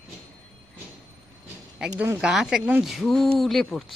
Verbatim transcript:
একদম গাছ একদম ঝুলে পড়ছে।